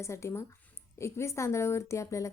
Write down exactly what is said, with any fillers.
साठी मग एकवीस तांदळावरती आपल्याला